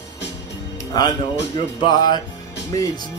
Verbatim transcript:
I know goodbye means